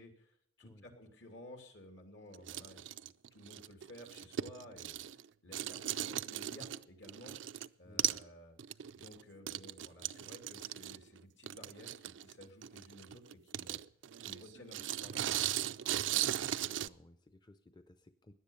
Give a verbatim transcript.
toute la Oui. concurrence, heu, maintenant, voilà, tout le monde peut le faire chez soi et la la possibilité qu'il y a également. Oui. Heu, donc heu, bon, voilà, c'est vrai que c'est c'est des petites barrières qui qui s'ajoutent les unes aux autres et qui me qui me Oui, c'est retiennent un peu par rapport. Effectivement, oui, c'est quelque chose qui doit être assez com